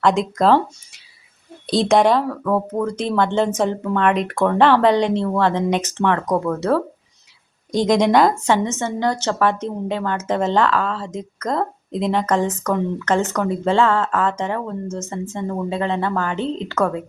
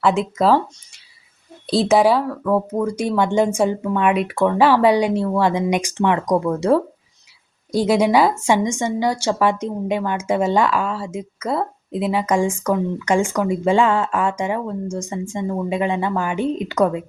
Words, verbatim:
ಅದಕ್ಕೆ ಈ ಥರ ಪೂರ್ತಿ ಮೊದಲೊಂದು ಸ್ವಲ್ಪ ಮಾಡಿಟ್ಕೊಂಡು ಆಮೇಲೆ ನೀವು ಅದನ್ನು ನೆಕ್ಸ್ಟ್ ಮಾಡ್ಕೋಬೋದು. ಈಗ ಇದನ್ನು ಸಣ್ಣ ಸಣ್ಣ ಚಪಾತಿ ಉಂಡೆ ಮಾಡ್ತೇವಲ್ಲ ಆ ಅದಕ್ಕೆ ಇದನ್ನು ಕಲಿಸ್ಕೊಂಡು ಕಲಿಸ್ಕೊಂಡಿದ್ವಲ್ಲ ಆ ಥರ ಒಂದು ಸಣ್ಣ ಸಣ್ಣ ಉಂಡೆಗಳನ್ನು ಮಾಡಿ ಇಟ್ಕೋಬೇಕು.